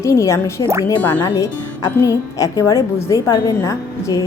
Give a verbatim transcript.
এটি নিরামিষের দিনে বানালে আপনি একেবারে বুঝতেই পারবেন না যে